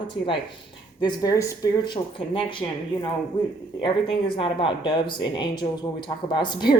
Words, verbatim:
like this very spiritual connection. You know, we, everything is not about doves and angels when we talk about spirit.